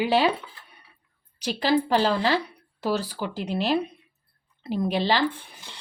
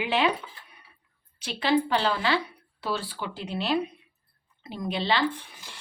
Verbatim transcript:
ಒಳ್ಳೆ ಚಿಕನ್ ಪಲಾವ್ನ ತೋರಿಸ್ಕೊಟ್ಟಿದ್ದೀನಿ ನಿಮಗೆಲ್ಲ.